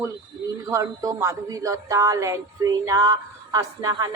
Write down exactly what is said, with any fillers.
নীলঘণ্ট, Madhabilata, ল্যান্ড্রেনা, Hasnahana,